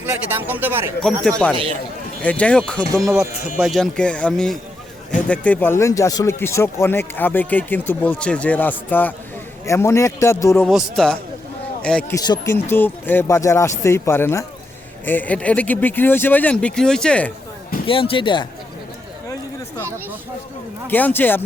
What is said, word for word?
দাম কমতে পারে কমতে পারে যাই হোক ধন্যবাদ ভাইজানকে। আমি দেখতেই পারলেন যে আসলে কৃষক অনেক আবেগেই কিন্তু বলছে যে রাস্তা এমনই একটা দুরবস্থা, কৃষক কিন্তু বাজার আসতেই পারে না। এটা কি বিক্রি হয়েছে ভাইজান? বিক্রি হয়েছে? কে আনছে এটা? কে আনছে?